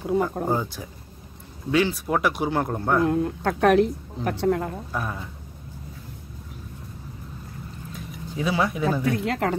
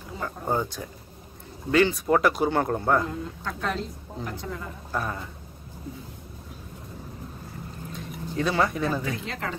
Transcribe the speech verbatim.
குருமா குழம்பு. ஓ சரி. பீன்ஸ் போட்ட குருமா குழம்பா? தக்காளி பச்சை மிளகாய். ஆ இதுமா இது என்னது?